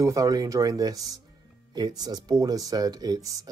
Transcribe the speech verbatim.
Still thoroughly enjoying this. It's, as Born has said, it's